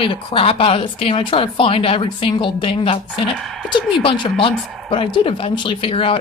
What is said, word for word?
the crap out of this game. I tried to find every single thing that was in it. It took me a bunch of months, but I did eventually figure out